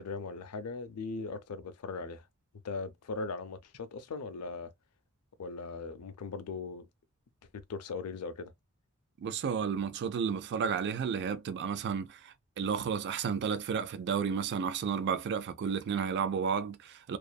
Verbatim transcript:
انستجرام ولا حاجة، دي اكتر بتفرج عليها. انت بتتفرج على ماتشات اصلا ولا ولا ممكن برضو تيك توكس او ريلز او كده؟ بص، هو الماتشات اللي بتفرج عليها اللي هي بتبقى مثلا اللي هو خلاص احسن ثلاث فرق في الدوري مثلا، احسن اربع فرق، فكل اتنين هيلعبوا بعض.